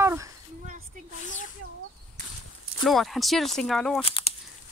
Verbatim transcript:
Nu er der stinker lort herovre. Lort? Han siger, der stinker lort.